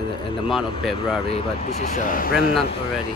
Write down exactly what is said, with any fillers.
in the month of February, but this is a remnant already.